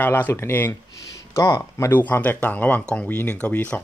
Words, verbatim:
ล่าสุดนั่นเองก็มาดูความแตกต่างระหว่างกล่อง วี หนึ่ง กับ วี สอง